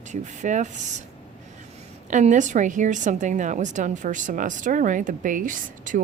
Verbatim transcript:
two fifths. And this right here is something that was done first semester, right? The base, two